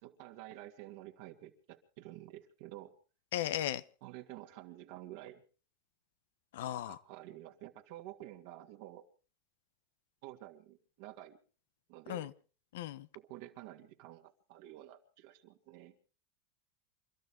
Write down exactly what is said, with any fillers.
ただ在来線乗り換えてやってるんですけど、ええええ。それでもさんじかんぐらいああ。かかりますね。やっぱ兵庫県が、あの、東西に長いので、うん、うん。そこでかなり時間がかかるような気がしますね。